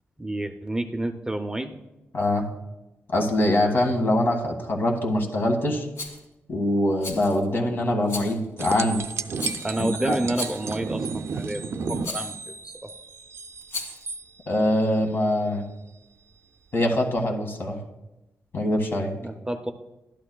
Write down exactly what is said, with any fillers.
يغنيك ان انت تبقى معيد؟ اه، اصل يعني فاهم، لو انا اتخرجت وما اشتغلتش وبقى قدامي ان انا ابقى معيد عندي. انا قدامي ان انا ابقى معيد اصلا حاليا، بفكر اعمل كده بصراحه. آه ما هي خطوة حلوة الصراحة، ما اكذبش عليك. خطوه